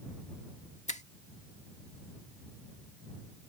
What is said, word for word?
(no speech)